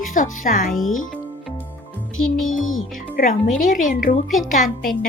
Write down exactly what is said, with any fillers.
สดใสที่นี่เราไม่ได้เรียนรู้เพียงการเป็น